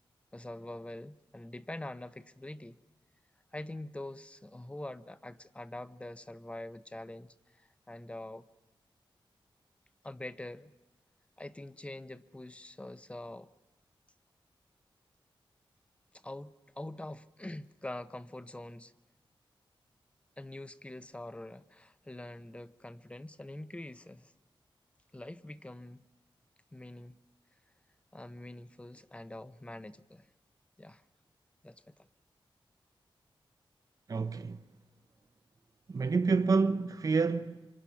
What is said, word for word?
survival and depend on the flexibility. I think those who ad- ac- adapt the survive challenge and uh, are better. I think change push us uh, out out of co- comfort zones. And new skills are uh, learned, uh, confidence and increases. Life become meaning, uh, meaningful and uh, manageable. Yeah, that's my thought. Okay. Many people fear